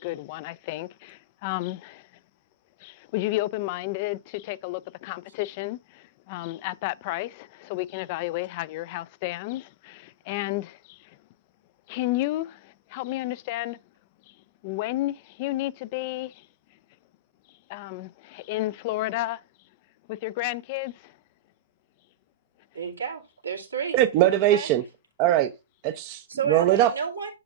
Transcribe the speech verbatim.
good one, I think. Um, would you be open-minded to take a look at the competition um, at that price so we can evaluate how your house stands? And can you help me understand when you need to be um, in Florida with your grandkids? There you go. There's three. Good motivation. Okay. All right. Let's so roll it up. You know what?